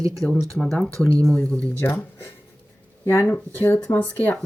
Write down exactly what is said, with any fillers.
Kesinlikle unutmadan toniğimi uygulayacağım. Yani kağıt maske yapmak